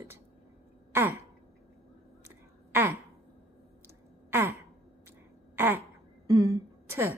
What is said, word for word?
ä, ä, ä, ä, n, t.